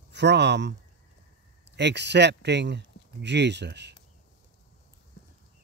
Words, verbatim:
from accepting Jesus.